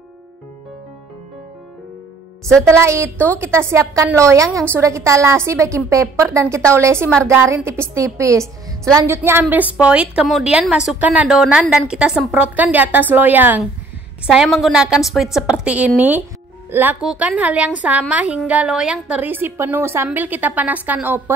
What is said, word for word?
Setelah itu kita siapkan loyang yang sudah kita lasi baking paper dan kita olesi margarin tipis-tipis. Selanjutnya ambil spoit, kemudian masukkan adonan dan kita semprotkan di atas loyang. Saya menggunakan spoit seperti ini. Lakukan hal yang sama hingga loyang terisi penuh sambil kita panaskan oven.